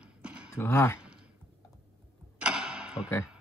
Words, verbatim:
Thứ hai. Ok.